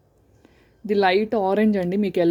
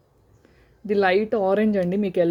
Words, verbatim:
ఇది light orange అండి, మీకు